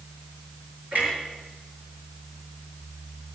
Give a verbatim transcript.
(no speech)